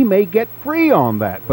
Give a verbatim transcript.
may get free on that. But